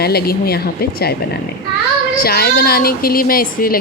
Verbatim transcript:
मैं लगी हूँ यहाँ पे चाय बनाने। चाय बनाने के लिए मैं इसलिए